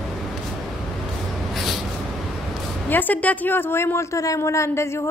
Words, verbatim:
የስደት ህይወት ወይ ሞልቶ ላይ ሞላ እንደዚህ